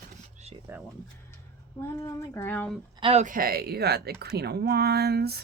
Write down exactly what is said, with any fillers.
Shoot, that one landed on the ground. Okay, you got the Queen of Wands.